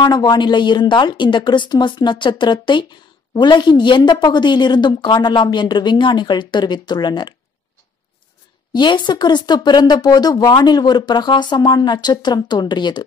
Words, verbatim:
வானிலை இருந்தால் இந்த கிறிஸ்துமஸ் நட்சத்திரத்தை உலகின் எந்த பகுதியில் இருந்தும் காணலாம் என்று விஞ்ஞானிகள் தெரிவித்துள்ளனர். இயேசு கிறிஸ்து பிறந்தபோது வானில் ஒரு பிரகாசமான நட்சத்திரம் தோன்றியது.